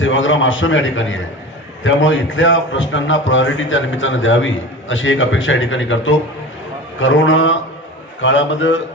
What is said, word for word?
सेवाग्राम आश्रम या ठिकाणी आहे, त्यामुळे इथल्या प्रश्नांना प्रायोरिटी त्या निमित्तानं द्यावी अशी एक अपेक्षा या ठिकाणी करतो. करोना काळामध्ये